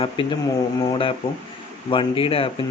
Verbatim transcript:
ആപ്പിൻ്റെ മോ മോഡ് ആപ്പും വണ്ടിയുടെ ആപ്പും